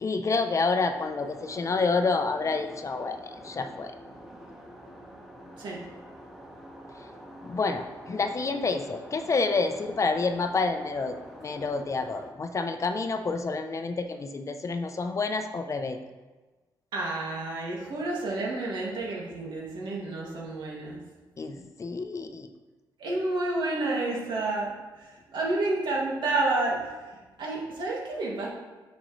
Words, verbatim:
Y creo que ahora con lo que se llenó de oro habrá dicho, bueno, ya fue. Sí. Bueno, la siguiente dice, ¿qué se debe decir para abrir el mapa del merodeador? Muéstrame el camino, juro solemnemente que mis intenciones no son buenas o rebelde. Ay, juro solemnemente que mis intenciones no son buenas. Y sí. Es muy buena esa. A mí me encantaba. Ay, ¿sabes qué me pasa?